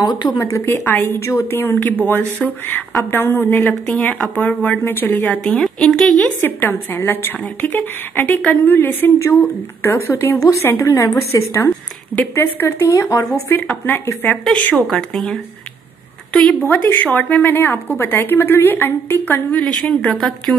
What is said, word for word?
Mouth मतलब कि आई जो होती हैं उनकी बॉल्स अप डाउन होने लगती हैं, अपर वर्ड में चली जाती हैं। इनके ये सिम्टम्स हैं, लक्षण है, ठीक है। एंटी कन्वुलेशन जो ड्रग्स होती हैं वो सेंट्रल नर्वस सिस्टम डिप्रेस करती हैं और वो फिर अपना इफेक्ट शो करती हैं। तो ये बहुत ही शॉर्ट में मैंने आपको बताया कि मतलब ये एंटी कन्वुलेशन ड्रग का क्यों